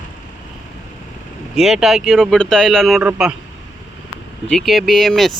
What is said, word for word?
Gate ಹಾಕಿರೋ ಬಿಡ್ತಾ ಇಲ್ಲ ನೋಡ್ರಪ್ಪ. G K B M S